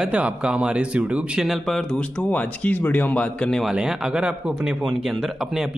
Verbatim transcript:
है आपका हमारे इस यूट्यूब चैनल पर। दोस्तों आज की इस वीडियो हम बात करने वाले हैं, अगर आपको अपने फ़ोन के अंदर अपने